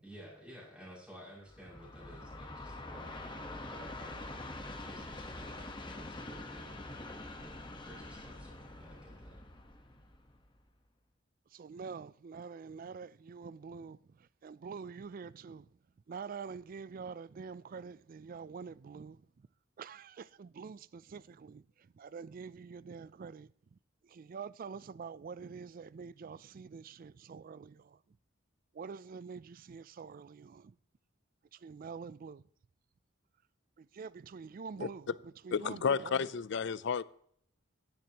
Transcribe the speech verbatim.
Yeah, yeah, and, uh, so I understand what that is, like, just the crazy stuff, so, yeah, I get that. So Mel, now that now that you and Blue and Blue, you here too. Now that I done gave y'all the damn credit that y'all wanted, Blue. Blue specifically, I done gave you your damn credit. Can y'all tell us about what it is that made y'all see this shit so early on? What is it that made you see it so early on between Mel and Blue? But yeah, between you and Blue, between you and Blue. What is Crisis got his heart.